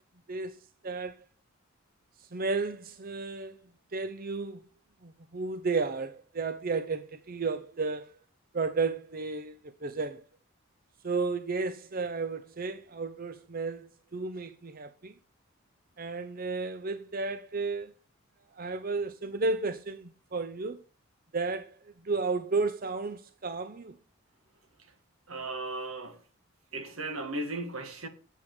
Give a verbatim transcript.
this that smells uh, tell you who they are. They are the identity of the product they represent. So yes, uh, I would say outdoor smells do make me happy. And uh, with that, uh, I have a similar question for you. That do outdoor sounds calm you? Uh, it's an amazing question.